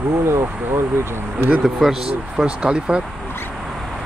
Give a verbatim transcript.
ruler of the whole region. Is it the first first caliphate?